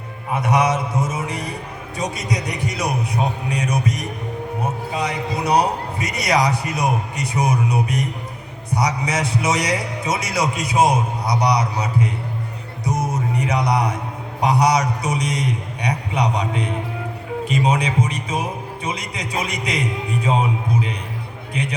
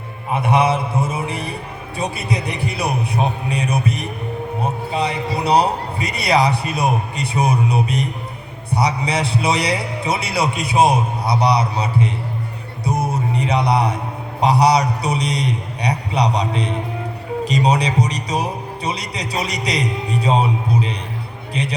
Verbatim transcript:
আধার ধরণী চকিতে দেখিল স্বপ্নে রবি, মক্কায় পুনঃ ফিরিয়া আসিল কিশোর নবী। ছাগমেষ লয়ে চলিল কিশোর আবার মাঠে, দূর নিরালায় পাহাড় তলির একলা বাটে। কি মনে পড়িত চলিতে চলিতে বিজনপুরে, কে